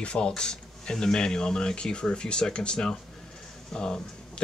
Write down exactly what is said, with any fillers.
defaults in the manual. I'm going to key for a few seconds now. Um,